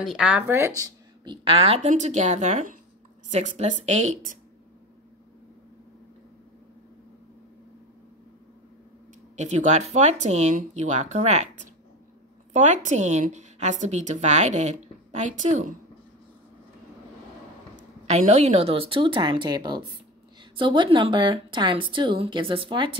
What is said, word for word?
The average, we add them together, six plus eight If you got fourteen, you are correct. fourteen has to be divided by two. I know you know those two timetables. So what number times two gives us fourteen?